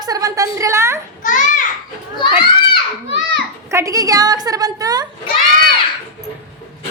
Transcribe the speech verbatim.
ಅಕ್ಷರ ಬಂತು ಅಂದ್ರಲ್ಲ ಕಟ್ಟಿಗೆಗೆ ಯಾವ ಅಕ್ಷರ ಬಂತು